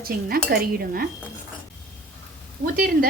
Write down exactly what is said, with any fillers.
வச்சிங்கன்னா கறியிடுங்க. ஊற்றிருந்த